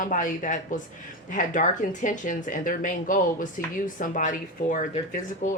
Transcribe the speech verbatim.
somebody that was had dark intentions and their main goal was to use somebody for their physical